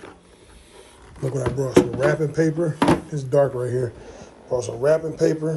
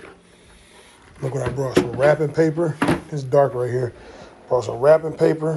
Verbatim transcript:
Look what I brought, some wrapping paper. It's dark right here. Brought some wrapping paper.